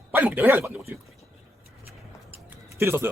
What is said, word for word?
빨리 먹기 내가 해야 될 것 같네, 뭐지? 치즈 소스.